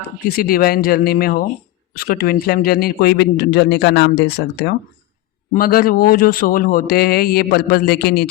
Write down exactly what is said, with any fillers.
किसी divine journey में हो, उसको ट्विन फ्लेम जर्नी, कोई भी जर्नी का नाम दे सकते हो, मगर वो जो सोल होते हैं ये पर्पस लेके नीचे